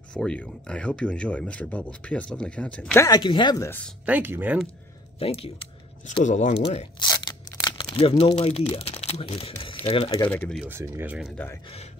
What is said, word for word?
for you. I hope you enjoy, Mister Bubbles. P S Loving the content. I can have this. Thank you, man. Thank you. This goes a long way. You have no idea. I gotta, I gotta make a video soon. You guys are gonna die.